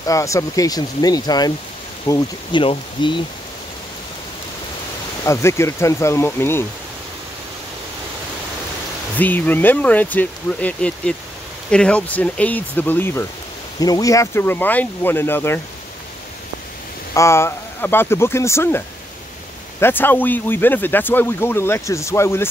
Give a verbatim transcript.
uh, supplications many times, where we, you know, the Adhikr Tanfa'ul Mu'mineen. The remembrance, it, it, it, it, it helps and aids the believer. You know, we have to remind one another uh, about the book and the sunnah. That's how we, we benefit. That's why we go to lectures. That's why we listen.